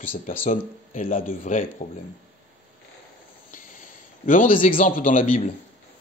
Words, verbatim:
que cette personne, elle a de vrais problèmes. Nous avons des exemples dans la Bible